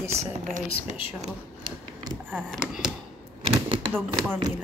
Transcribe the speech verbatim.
It's a very special um, dog formula.